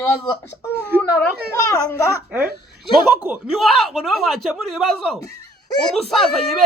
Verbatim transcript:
Muboko ni wa ngo niwe wakemura ibibazo umusaza yibe